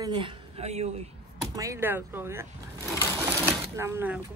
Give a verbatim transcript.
Đây nè, ôi ui, mấy đợt rồi á, năm nào cũng